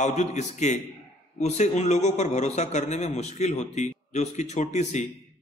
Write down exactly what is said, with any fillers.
बावजूद इसके उसे उन लोगों पर भरोसा करने में मुश्किल होती जो उसकी छोटी सी